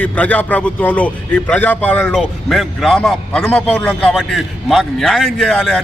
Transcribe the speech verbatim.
ఈ ప్రజాప్రభుత్వంలో ఈ ప్రజాపాలనలో మేము గ్రామ ప్రథమ పౌరులం కాబట్టి మాకు న్యాయం చేయాలి.